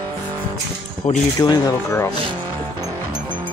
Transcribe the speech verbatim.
What are you doing, little girl?